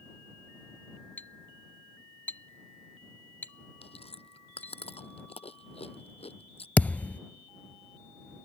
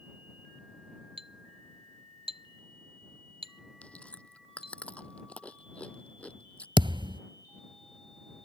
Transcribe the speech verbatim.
(no speech)